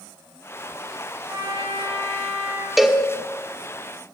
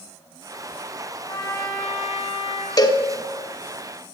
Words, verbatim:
(no speech)